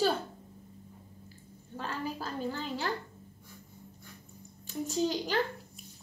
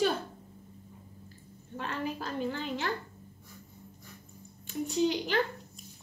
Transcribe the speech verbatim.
Chưa? Con ăn đi, con ăn miếng này nhá. Anh chị nhá.